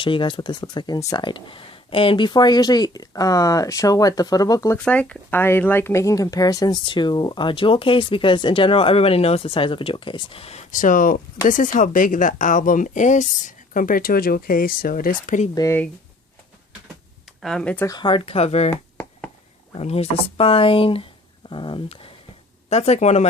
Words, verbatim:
show you guys what this looks like inside. And before I usually uh, show what the photo book looks like, I like making comparisons to a jewel case, because in general everybody knows the size of a jewel case. So this is how big the album is compared to a jewel case. So it is pretty big. Um, it's a hardcover. Um, here's the spine. Um, that's like one of my